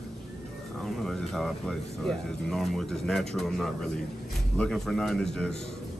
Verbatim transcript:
I don't know, that's just how I play. So yeah. It's just normal, it's just natural. I'm not really looking for nothing. It's just